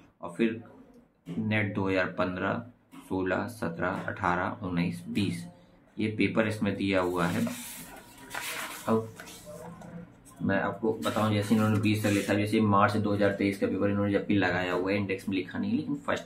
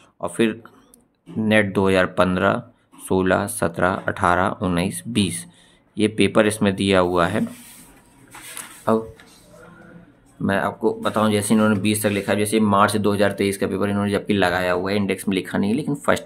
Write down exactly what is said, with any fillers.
और फिर नेट दो हज़ार पंद्रह, सोलह, सत्रह, अठारह, उन्नीस, बीस ये पेपर इसमें दिया हुआ है। अब मैं आपको बताऊं, जैसे इन्होंने बीस तक लिखा है, जैसे मार्च दो हज़ार तेईस का पेपर इन्होंने जबकि लगाया हुआ है, इंडेक्स में लिखा नहीं है, लेकिन फर्स्ट